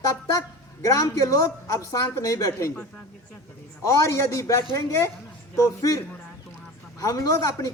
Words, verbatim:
तब तक ग्राम के लोग अब शांत नहीं बैठेंगे, और यदि बैठेंगे तो फिर हम लोग अपनी